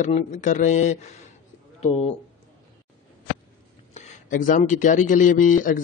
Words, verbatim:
कर रहे हैं, तो एग्ज़ाम की तैयारी के लिए भी